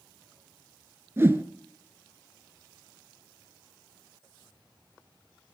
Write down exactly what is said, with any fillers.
(no speech)